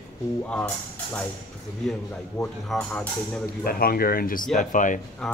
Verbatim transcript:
who are like persevering, like working hard, hard. They never give up. That hunger and just yeah. that fight. Uh,